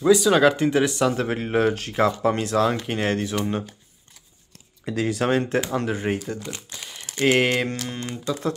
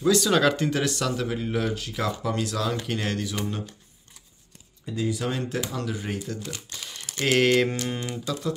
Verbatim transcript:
Questa è una carta interessante per il G K, mi sa, anche in Edison. È decisamente underrated. E... Ta ta